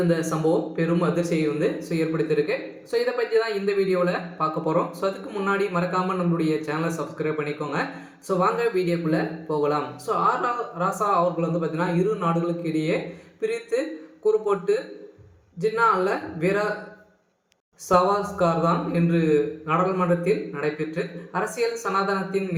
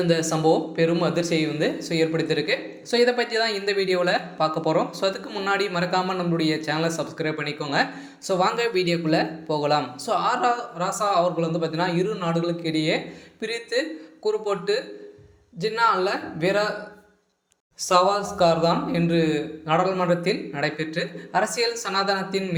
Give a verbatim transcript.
இந்த சம்பவம் பெரும் அதிர்ச்சியை வந்து ஸோ ஏற்படுத்தியிருக்கு. ஸோ இதை பற்றி தான் இந்த வீடியோவில் பார்க்க போகிறோம். ஸோ அதுக்கு முன்னாடி மறக்காமல் நம்மளுடைய சேனலை சப்ஸ்கிரைப் பண்ணிக்கோங்க. ஸோ வாங்க வீடியோக்குள்ளே போகலாம். ஸோ ஆர் ராசா அவர்கள் வந்து பார்த்திங்கன்னா இரு நாடுகளுக்கு இடையே பிரித்து குறிப்பிட்டு ஜின்னா அல்ல வீர சவாஸ்கார் தான் என்று நாடாளுமன்றத்தில் நடைபெற்று அரசியல் சனாதனத்தின்